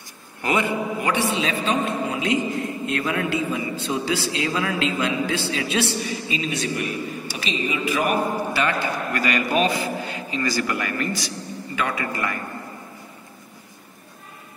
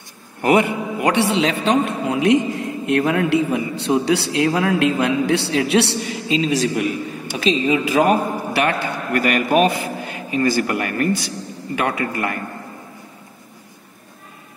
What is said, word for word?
However, what is the left out? Only A one and D one. So this A one and D one, this edge is invisible. Okay, you draw that with the help of invisible line, means dotted line.